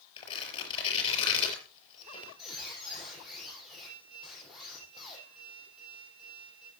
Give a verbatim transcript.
(no speech)